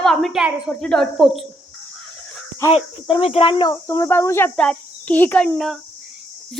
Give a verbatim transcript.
आम्ही टॅरेसवरती डायरेक्ट पोहोचू. हाय तर मित्रांनो, तुम्ही बघू शकतात की इकडनं